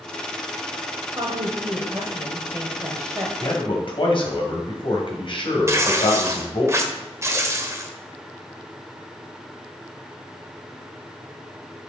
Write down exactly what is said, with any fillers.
He had to vote twice, however, before he could be sure that that was his voice.